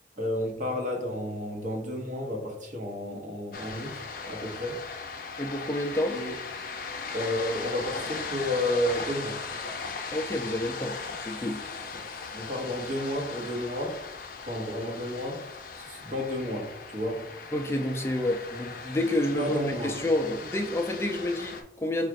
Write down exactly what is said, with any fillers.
Euh, on part là dans, dans deux mois, on va partir en, en, en août à peu près. Et pour combien de temps? Et, euh, on va partir pour euh, deux mois. Ok, vous avez le temps, c'est cool. On part dans deux mois pour deux mois. Enfin, vraiment deux mois. Dans deux mois, tu vois. Ok, donc c'est ouais. Donc, dès que je me pose la question, dès, en fait, dès que je me dis combien de